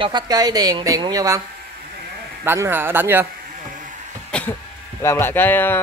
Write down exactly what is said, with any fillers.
Cho khách cái đèn đèn luôn nha Văn. Đánh hả? Đánh chưa? Làm lại cái